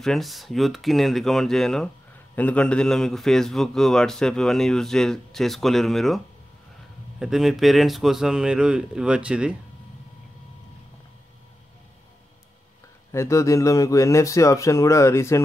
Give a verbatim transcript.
Friends యూత్కి నేను recommend చేయను, ఎందుకంటే దీనిలో మీకు ఫేస్బుక్ వాట్సాప్ ఇవన్నీ యూజ్ చే చేసుకోలేరు మీరు. అయితే మీ పేరెంట్స్ కోసం మీరు ఇవ్వచ్చు ఇది. అయితే దీనిలో మీకు ఎన్ఎఫ్సి ఆప్షన్ కూడా రీసెంట్